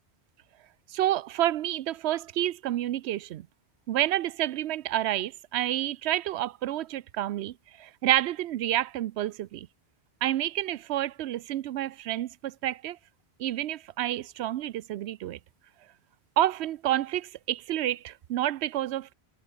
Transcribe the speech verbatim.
So, for me, the first key is communication. When a disagreement arises, I try to approach it calmly rather than react impulsively. I make an effort to listen to my friend's perspective, even if I strongly disagree to it. Often, conflicts accelerate not because of